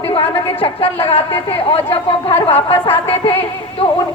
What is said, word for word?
दीवाना के चक्कर लगाते थे और जब वो घर वापस आते थे तो उन